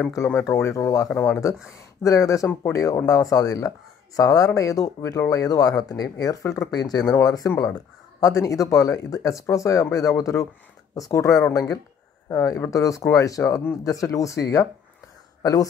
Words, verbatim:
Kilometre ഓടിയിട്ടുള്ള വാഹനമാണിത്. ഇതിൽ ഏകദേശം പൊടി ഉണ്ടാകാൻ സാധ്യതയില്ല. സാധാരണ ഏതു വീട്ടിലുള്ള ഏത് വാഹനത്തിൻ്റെയും എയർ ഫിൽറ്റർ ക്ലീൻ ചെയ്യുന്നതിന് വളരെ സിമ്പിളാണ്. അതിന് ഇതുപോലെ ഇത് എക്സ്പ്രസ്സോ ആകുമ്പോൾ ഇതേപോലത്തെ ഒരു സ്ക്രൂ ഡ്രൈവർ ഉണ്ടെങ്കിൽ ഇവിടുത്തെ ഒരു സ്ക്രൂ അഴിച്ച് അത് ജസ്റ്റ് ലൂസ് ചെയ്യുക. ലൂസ്